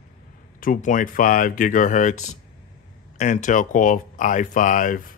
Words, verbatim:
two point five gigahertz Intel Core i five